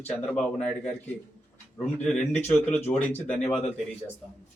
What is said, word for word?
చంద్రబాబు నాయుడు గారికి రెండు రెండు చేతులు జోడించి ధన్యవాదాలు తెలియజేస్తాను.